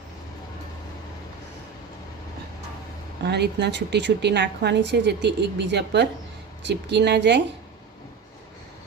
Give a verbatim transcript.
આ રીતના છૂટી છૂટી નાખવાની છે જેથી એકબીજા પર ચીપકી ના જાય।